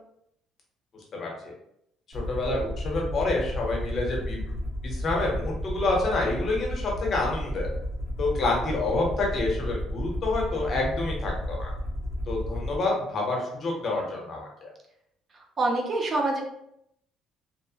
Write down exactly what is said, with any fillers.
বুঝতে পারছি। ছোটবেলায় উৎসবের পরে সবাই মিলে যে বি বিশ্রামের মুহূর্তগুলো আছে না, এগুলোই কিন্তু সবথেকে আনন্দের। তো ক্লান্তির অভাব থাকলে এসবের গুরুত্ব হয়তো একদমই থাকতো না। তো ধন্যবাদ ভাবার সুযোগ দেওয়ার জন্য আমাকে। অনেকে সমাজে